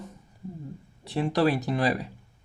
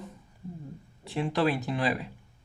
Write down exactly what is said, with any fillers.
ciento veintinueve.